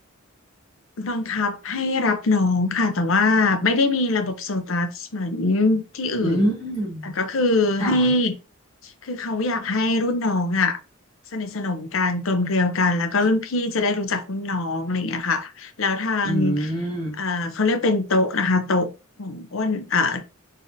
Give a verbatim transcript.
บังคับให้รับน้องค่ะแต่ว่าไม่ได้มีระบบโซตัสเหมือนที่อือื่นแต่มก็คือค่ะให้คือเขาอยากให้รุ่นน้องอ่ะสนิทสนมกันกลมเกลียวกันแล้วก็รุ่นพี่จะได้รู้จักรุ่นน้องอะไรอย่างเงี้ยค่ะแล้วทาอืงเอ่อมเขาเรียกเป็นโต๊ะนะคะโต๊ะของอ้นอ่า